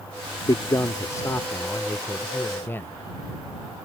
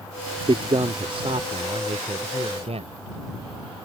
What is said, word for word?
Big John had stopped now, and they said, "Hey, again."